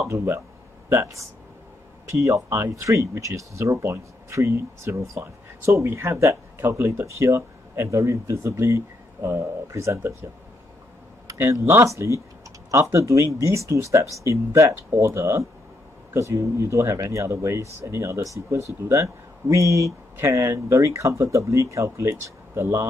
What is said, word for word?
done well. That's P of I three, which is zero point three zero five. So we have that calculated here and very visibly uh, presented here. And lastly, after doing these two steps in that order, because you, you don't have any other ways, any other sequence to do that, we can very comfortably calculate the last